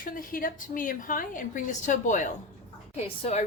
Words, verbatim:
Turn the heat up to medium-high and bring this to a boil. Okay, so I